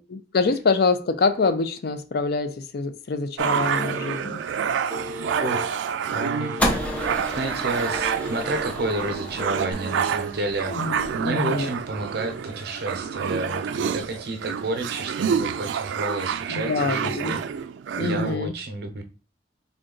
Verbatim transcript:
Скажите, пожалуйста, как вы обычно справляетесь с с разочарованием в жизни? Уф, ам, знаете, смотря какое разочарование, на самом деле. Мне очень помогают путешествия. Вот когда какие-то горечи, что-то такое тяжелое случается в жизни, я Мгм. очень люблю